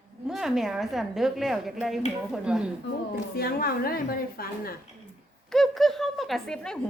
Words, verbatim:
เมื่อแม่สั่นเลิกแล้วจากไรหูเพิ่นว่าเป็นเสียงเว้าเลยบ่ได้ฝันน่ะคือคือเฮามากระซิบในหู